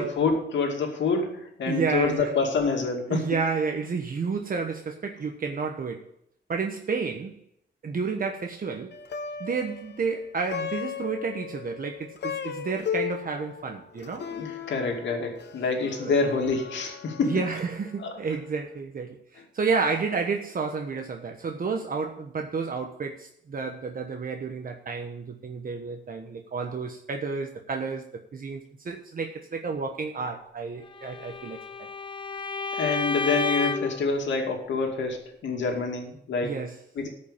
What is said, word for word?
food, towards the food, and towards the Yeah, person as well. yeah, yeah. It's a huge sign of disrespect. You cannot do it. But in Spain, during that festival, they they uh, they just throw it at each other. Like it's it's it's their kind of having fun, you know? Correct, correct. Like it's their holy. Yeah, exactly, exactly. So yeah, I did I did saw some videos of that. So those out, but those outfits the the that they wear during that time, the thing they wear time, like all those feathers, the colors, the cuisines. It's, it's like it's like a walking art. I I, I feel like sometimes. And then you have festivals like Oktoberfest in Germany, like Yes. which